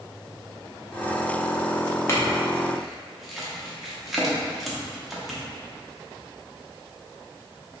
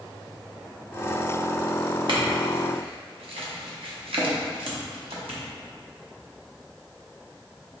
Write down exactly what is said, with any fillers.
(no speech)